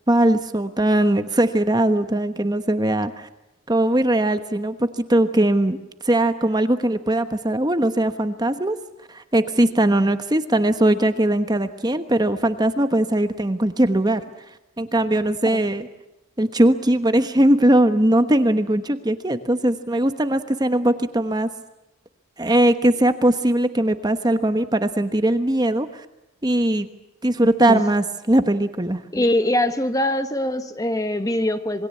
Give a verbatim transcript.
falso, tan exagerado, tan que no se vea como muy real, sino un poquito que mm, sea como algo que le pueda pasar a uno, o sea, fantasmas, existan o no existan, eso ya queda en cada quien, pero fantasma puede salirte en cualquier lugar. En cambio, no sé, el Chucky, por ejemplo, no tengo ningún Chucky aquí, entonces me gustan más que sean un poquito más eh, que sea posible que me pase algo a mí para sentir el miedo y disfrutar más la película. ¿Y, y has jugado esos eh, videojuegos